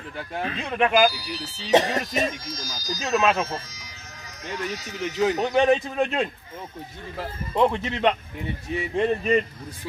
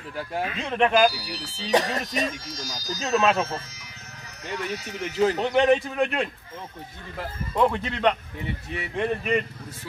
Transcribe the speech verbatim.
de Dakar, de Dakar, de Sine, de Sine, de Matam. Bedo yetti bido joni. O bedo yetti bido joni. O ko jibi ba. O ko jibi ba. Belel jeedi. Belel jeedi.